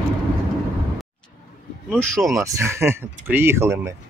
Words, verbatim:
Ну що в нас? Приїхали ми